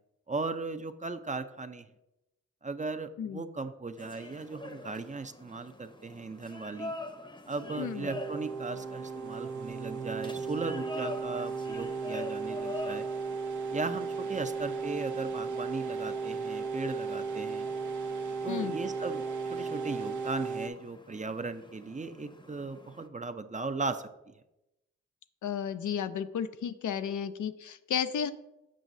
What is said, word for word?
और जो कल कारखाने हैं, अगर वो हुँ। कम हो जाए या जो हम गाड़ियाँ इस्तेमाल करते हैं ईंधन वाली, अब हुँ। इलेक्ट्रॉनिक कार्स का इस्तेमाल होने लग जाए, सोलर ऊर्जा का प्रयोग किया जाने लग जाए या हम छोटे स्तर पे अगर बागवानी लगाते हैं, पेड़ लगाते हैं, तो ये हुँ। सब छोटे-छोटे योगदान हैं जो पर्यावरण के लिए एक बहुत बड़ा बदलाव ला सकती है। अ, जी, आप बिल्कुल ठीक कह रहे हैं कि कैसे